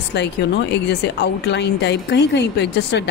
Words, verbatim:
like you know एक जैसे outline type कहीं कहीं पे जस्ट अ